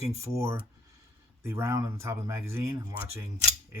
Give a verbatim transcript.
looking for the round on the top of the magazine. I'm watching